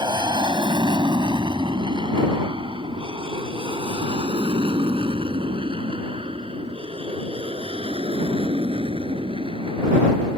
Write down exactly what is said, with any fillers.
(no speech)